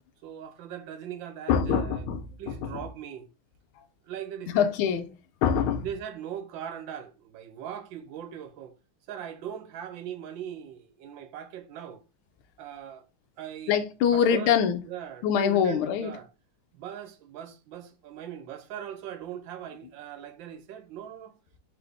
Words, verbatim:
So after that, Rajinikanth asked, uh, "Please drop me." Like that, he said. Okay. They said, "No car and all. By walk, you go to your home." Sir, I don't have any money in my pocket now. Uh, I Like to first, return yeah, to to my home, return to right? car. Bus, bus, bus. I mean, bus fare also I don't have. I uh, like that. He said, "No, no, no.